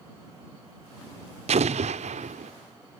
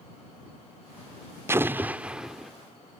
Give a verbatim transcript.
(no speech)